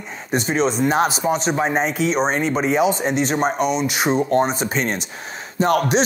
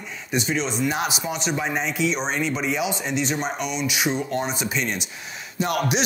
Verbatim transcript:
This video is not sponsored by Nike or anybody else, and these are my own true, honest opinions. Now, this